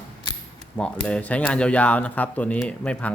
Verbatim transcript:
เหมาะเลยใช้งานยาวๆนะครับตัวนี้ไม่พัง